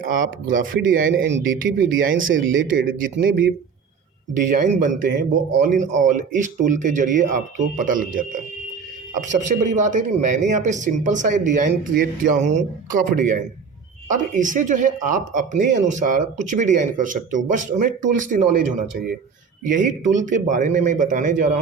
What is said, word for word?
आप graphic design and DTP design से related जितने भी डिज़ाइन बनते हैं वो ऑल इन ऑल इस टूल के ज़रिए आपको पता लग जाता है। अब सबसे बड़ी बात है कि मैंने यहाँ पे सिंपल सा एक डिज़ाइन क्रिएट किया हूँ, कप डिज़ाइन। अब इसे जो है आप अपने अनुसार कुछ भी डिज़ाइन कर सकते हो, बस हमें टूल्स की नॉलेज होना चाहिए। यही टूल के बारे में मैं बताने जा रहा हूँ।